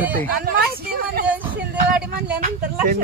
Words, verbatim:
माहिती म्हणजे शिंदेवाडी म्हणल्यानंतर